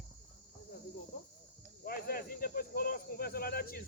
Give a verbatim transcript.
Vai, Zezinho, depois que rolou umas conversas lá da Tizu.